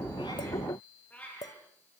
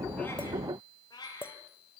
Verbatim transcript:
(no speech)